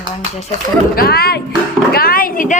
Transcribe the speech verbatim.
Guys, guys, इधर